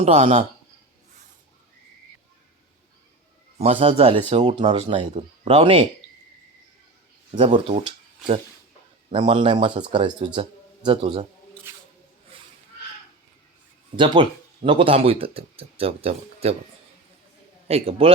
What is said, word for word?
राहणार. मसाज झाल्याशिवाय उठणारच नाही इथून. ब्राउनी जबर तू उठ चल. नाही मला नाही मसाज करायचं तू. जा जा तू जा जपळ नको थांबू इथं. ते बघ ते बघ ते बघ आहे का बळ